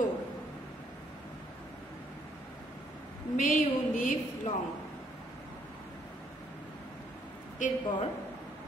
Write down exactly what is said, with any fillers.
May you live long. এরপর